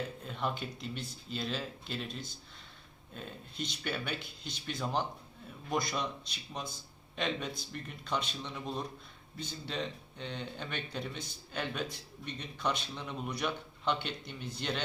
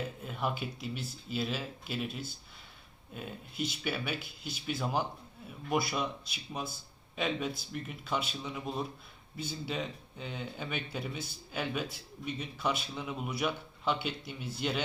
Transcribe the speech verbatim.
e, hak ettiğimiz yere geliriz. E, hiçbir emek hiçbir zaman e, boşa çıkmaz. Elbet bir gün karşılığını bulur. Bizim de e, emeklerimiz elbet bir gün karşılığını bulacak. Hak ettiğimiz yere